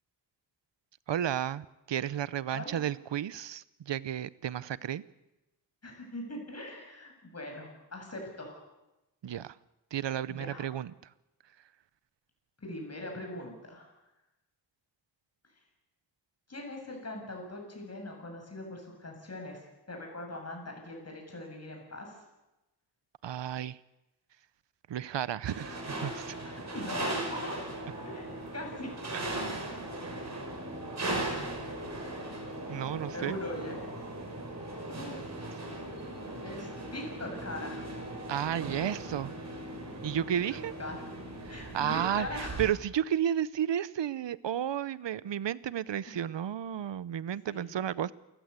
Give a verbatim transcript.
Hola, ¿quieres la revancha Hola. del quiz, ya que te masacré? Bueno, acepto. Ya, tira la primera Ya. pregunta. Primera pregunta. ¿Quién es el cantautor chileno conocido por sus canciones Te recuerdo Amanda y El derecho de vivir en paz? Ay, Luis Jara. No sé. No, casi. No, no sé. Seguro ya. Es Víctor Jara. Ay, eso. ¿Y yo qué Víctor dije? Jara. Luis Ah, Jara. pero si yo quería decir ese. Hoy me- mi mente me traicionó. Mi mente pensó una Sí. cosa.